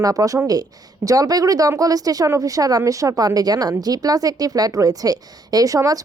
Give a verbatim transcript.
না প্রসঙ্গে জলপাইগুড়ি দমকল স্টেশন অফিসার রামেশ্বর পান্ডে জানান জি প্লাস একটি ফ্ল্যাট রয়েছে। এই সমাজ